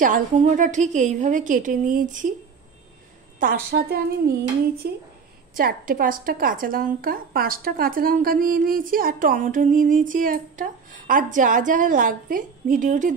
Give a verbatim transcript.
চাল কুমড়োটা ঠিক এইভাবে কেটে নিয়েছি। তার সাথে আমি নিয়ে নিয়েছি চারটে পাঁচটা কাঁচা লঙ্কা, পাঁচটা কাঁচা লঙ্কা নিয়ে নিয়েছি, আর টমেটো নিয়ে নিয়েছি একটা। আর যা যা লাগবে ভিডিওটি